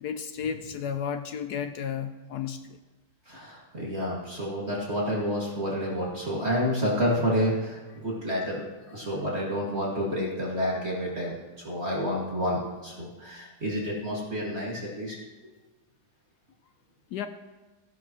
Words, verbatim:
bit steps to the what you get uh, honestly. Yeah, so that's what I was worried about. So I am sucker for a good ladder. So, but I don't want to break the bank every time. So I want one. So, is it atmosphere nice at least? Yep,